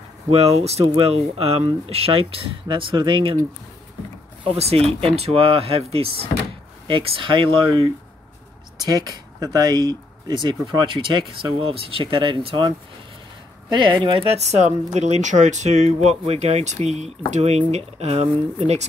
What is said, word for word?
well, still well um, shaped, that sort of thing. And obviously M two R have this X-Halo tech that they is their proprietary tech, so we'll obviously check that out in time. But yeah, anyway, that's a um, little intro to what we're going to be doing um, the next